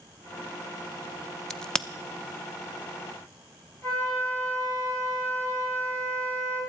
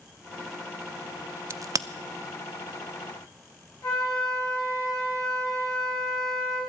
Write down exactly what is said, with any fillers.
(no speech)